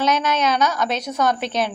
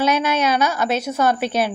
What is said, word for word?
ഓൺലൈനായാണ് അപേക്ഷ സമർപ്പിക്കേണ്ടത്.